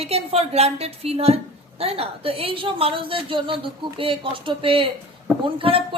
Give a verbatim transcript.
Taken for granted feel হয়, তাই না? তো এইসব মানুষদের জন্য দুঃখ পেয়ে, কষ্ট পেয়ে, মন খারাপ